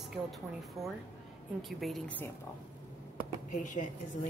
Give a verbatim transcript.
Scale twenty-four, incubating sample. Patient is